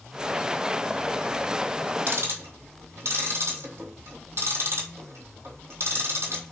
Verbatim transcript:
(no speech)